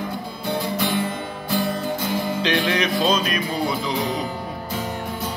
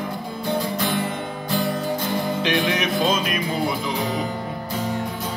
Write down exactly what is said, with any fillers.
Telefone mudo.